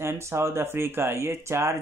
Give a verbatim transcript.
and south Africa, ये चार